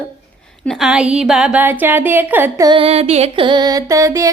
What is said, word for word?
आई बाबाच्या देखत देखत देख